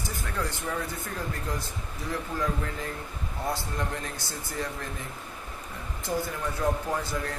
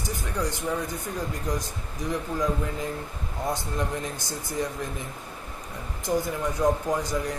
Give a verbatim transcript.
Difficult. It's very difficult because Liverpool are winning, Arsenal are winning, City are winning, and Tottenham are drop points against